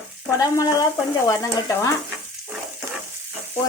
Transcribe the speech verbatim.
குடை மிளகா கொஞ்சம் வதங்கட்டும்.